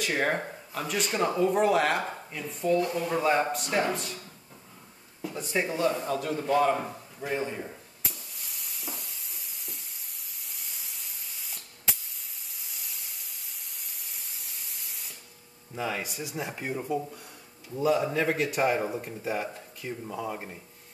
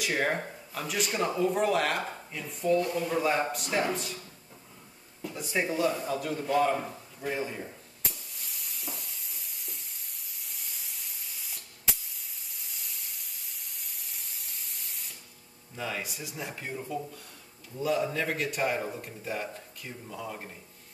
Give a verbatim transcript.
chair, I'm just going to overlap in full overlap steps. Let's take a look. I'll do the bottom rail here. Nice, isn't that beautiful? I never get tired of looking at that Cuban mahogany.